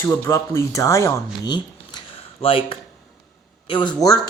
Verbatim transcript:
to abruptly die on me. Like, it was working.